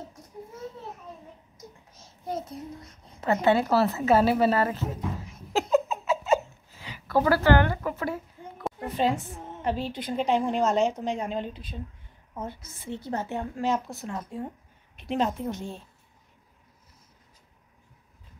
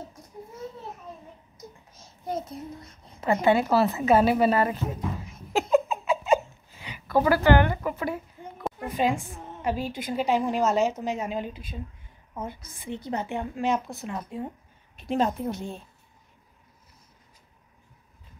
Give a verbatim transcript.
पता नहीं कौन सा गाने बना रखे कपड़े चल कपड़े। तो फ्रेंड्स अभी ट्यूशन का टाइम होने वाला है तो मैं जाने वाली हूँ ट्यूशन। और श्री की बातें मैं आपको सुनाती हूँ, कितनी बातें हो रही है।